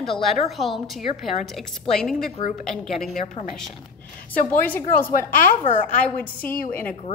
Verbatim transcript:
Send a letter home to your parents explaining the group and getting their permission. So boys and girls, whenever I would see you in a group,